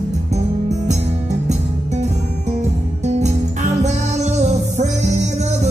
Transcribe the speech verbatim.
(no speech)